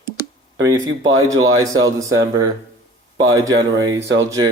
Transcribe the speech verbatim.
I mean, if you buy July, sell December, buy January, sell June.